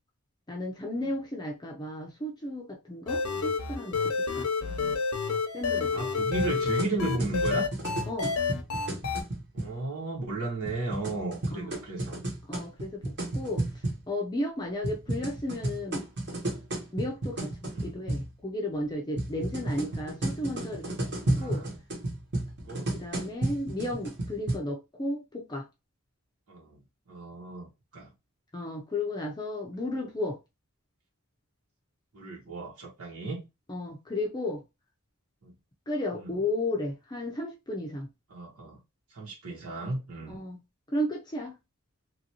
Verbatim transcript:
나는 잡내 혹시 날까 봐 소주 같은 거 테이프랑 이렇게 볶아. 센 아, 불에서. 고기를 들기름에 볶는 거야? 어, 어, 몰랐네. 어, 그래, 어, 그래, 그래서. 어, 그래서 볶고, 어, 미역 만약에 불렸으면은 미역도 같이 볶기도 해. 고기를 먼저 이제 냄새 나니까 소주 먼저 이렇게 볶고, 어? 그다음에 미역 불린 거 넣고 볶아. 어, 어, 그러니까 어, 그러고 나서 물을 부어. 물을 부어 적당히. 어, 그리고 음, 끓여. 음, 오래. 한 삼십 분 이상. 어, 어, 삼십 분 이상. 음. 어, 그럼 끝이야.